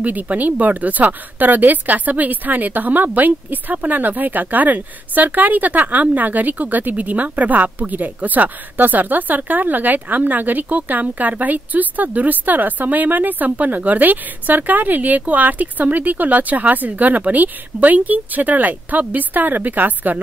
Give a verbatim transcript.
विधि पनि बढ्दो छ। तर देशका सबै स्थानीय तहमा बैंक स्थापना नभएका कारण सरकारी तथा आम नागरिकको गतिविधिमा प्रभाव पुगिरहेको छ। तसर्थ सरकार लगायत आम नागरिकको काम कारवाही चुस्त दुरुस्त र समयमा नै सम्पन्न गर्दै सरकारले लिएको आर्थिक समृद्धिको लक्ष्य हासिल गर्न पनि बैंकिङ क्षेत्रलाई थप विस्तार र विकास गर्न